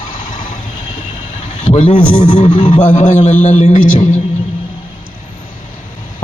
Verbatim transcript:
Police ബന്ധങ്ങളെല്ലാം ലംഘിച്ചു.